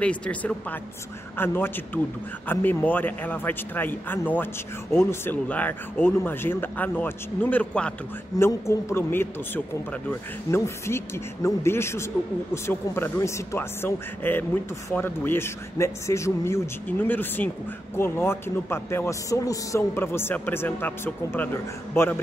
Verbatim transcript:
três, terceiro passo, anote tudo. A memória, ela vai te trair, anote, ou no celular, ou numa agenda, anote. Número quatro, não comprometa o seu comprador, não fique, não deixe o, o, o seu comprador em situação é, muito fora do eixo, né? Seja humilde. E número cinco, coloque no papel a solução para você apresentar para o seu comprador. Bora